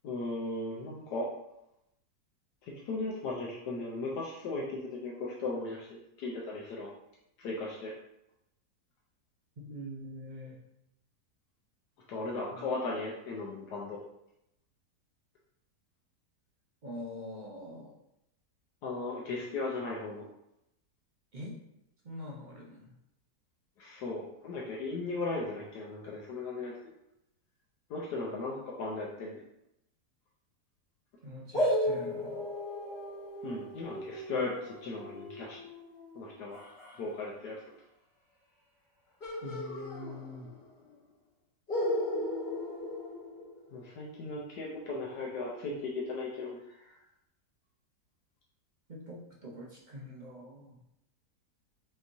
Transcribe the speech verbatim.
うーん、なんか、適当なやつマジで聞くんだよな。昔すごい聴いてた曲をふと思い出して聴いてたりするわ。追加して。えあとあれだ、ー、川谷絵音のバンド。あー、あの、ゲスピュアじゃない方の。えそんなのあるの？そう。なんだっけ、インディゴラインズだっけな、なんかね、そんな感じのやつ。あの人なんか何個かバンドやってんね。気持ちしてるな。うん。今、ゲスピュアよりそっちの方が人気らしい。この人は、ボーカルやってるやつだと。えー、最近は K-ポップ の流行りはついていけてないけどね。K-ポップ とか聞くんだ。